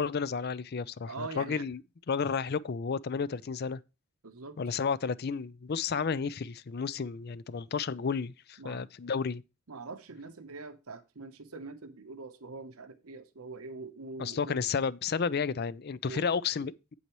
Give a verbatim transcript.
برضه انا زعلان عليه فيها بصراحه. اه يعني الراجل الراجل رايح لكم وهو ثمانية وثلاثين سنه ولا بالظبط. سبعة وثلاثين. بص عمل ايه في في الموسم، يعني تمنتاشر جول في ما في الدوري. ما اعرفش الناس اللي هي بتاعت مانشستر يونايتد بيقولوا اصل هو مش عارف ايه، اصل هو ايه و... اصل هو كان و... السبب. سبب ايه يا جدعان؟ انتوا و... فرقه اقسم